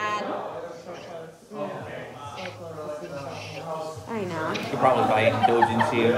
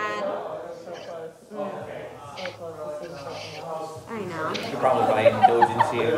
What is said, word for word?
So close. Mm. So close to seeing something else. I know. You could probably buy indulgency.